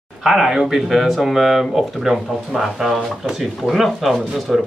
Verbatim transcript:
Her er jo bildet som ofte blir omtalt som er fra, fra Sydpolen, da. Damene som står